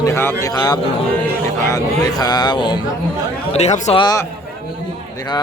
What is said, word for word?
สวัสดีครับสวัสดีครับสวัสดีครับสวัสดีครับผมสวัสดีครับซอสวัสดีครับ